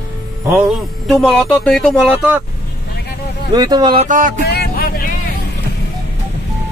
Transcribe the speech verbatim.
Oh, itu melotot tuh, itu melotot. Lu itu melotot.